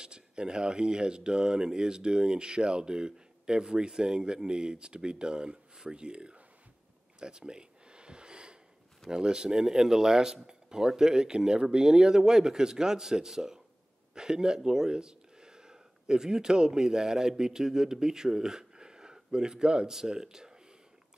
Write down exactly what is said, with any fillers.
and how he has done and is doing and shall do everything that needs to be done for you. That's me. Now listen, and, and the last part there, it can never be any other way because God said so. Isn't that glorious? If you told me that, I'd be too good to be true. But if God said it,